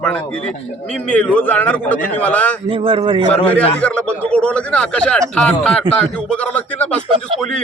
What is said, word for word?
पाण्यात गेली. मी मेलो जाणार कुठं तुम्ही मला सरकारी अधिकाऱ्याला बंदूक उडवावं लागते ना, आकाशात ठाक ठाक ठाक उभं करावं लागतील ना पाच पंचवीस पोलीस.